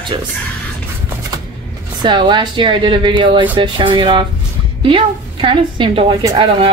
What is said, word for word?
Just. So last year I did a video like this showing it off. You know, kind of seemed to like it. I don't know.